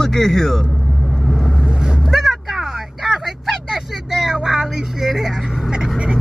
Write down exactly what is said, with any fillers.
Look at here. Look at God. God say, take that shit down while this shit here.